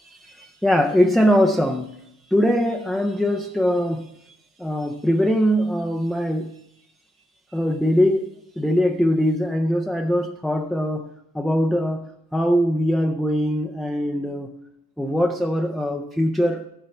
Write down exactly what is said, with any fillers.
Yeah, it's an awesome. Today I'm just uh, uh, preparing uh, my uh, daily daily activities, and just I just thought uh, about uh, how we are going, and uh, what's our uh, future